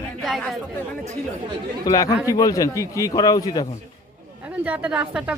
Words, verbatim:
তাহলে এখন কি বলছেন, কি কি করা উচিত এখন? এখন যাতে রাস্তাটা